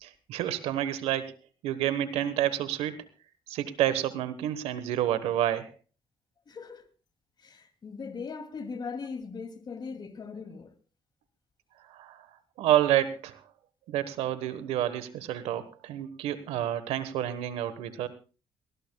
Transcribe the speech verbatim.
Your stomach is like, you gave me ten types of sweet, six types of namkins, and zero water. Why? The day after Diwali is basically recovery mode. Alright, that's our Di- Diwali special talk. Thank you. Uh, thanks for hanging out with us.